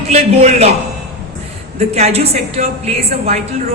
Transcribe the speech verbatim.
Gold law. The Caju sector plays a vital role